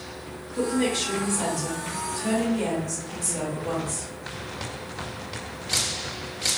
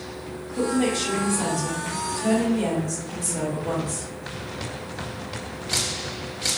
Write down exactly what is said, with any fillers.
Put the mixture in the centre, turn in the ends and serve at once.